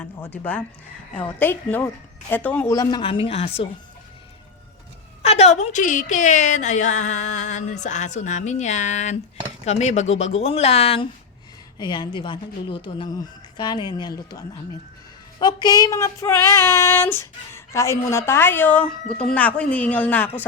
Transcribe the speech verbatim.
O, diba? O, take note. Ito ang ulam ng aming aso. Adobong chicken. Ayan. Sa aso namin yan. Kami, bago-bagong lang. Ayan, diba? Nagluluto ng kanin. Yan, lutuan namin. Okay, mga friends. Kain muna tayo. Gutom na ako. Hinihingal na ako sa